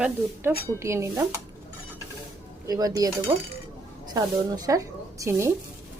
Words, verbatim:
এবার দুধটা ফুটিয়ে নিলাম। এবার দিয়ে দেবো স্বাদ অনুসার চিনি।